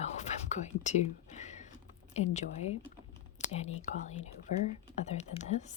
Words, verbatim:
I hope I'm going to enjoy any Colleen Hoover other than this.